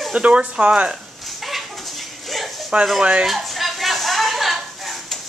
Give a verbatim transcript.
The door's hot, by the way.